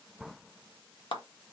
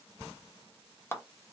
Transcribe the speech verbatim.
(no speech)